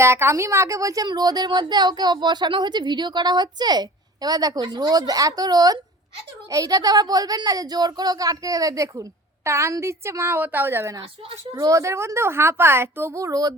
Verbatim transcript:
দেখ আমি মাকে বলছিলাম রোদের মধ্যে ওকে বসানো হচ্ছে, ভিডিও করা হচ্ছে। এবার দেখুন রোদ, এত রোদ, এইটাতে আবার বলবেন না যে জোর করে ওকে আটকে। দেখুন টান দিচ্ছে মা, ও তাও যাবে না। রোদের মধ্যেও হাঁপায়, তবু রোদ